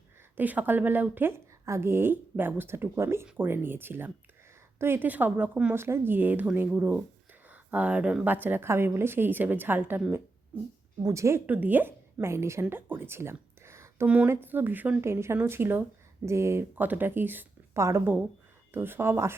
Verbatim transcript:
তাই সকালবেলা উঠে আগে এই ব্যবস্থাটুকু আমি করে নিয়েছিলাম। তো এতে সব রকম মশলা, জিরে, ধনে গুঁড়ো, আর বাচ্চারা খাবে বলে সেই হিসেবে ঝালটা বুঝে একটু দিয়ে ম্যারিনেশনটা করেছিলাম। তো মনে তো ভীষণ টেনশানও ছিল যে কতটা কি পারবো। তো সব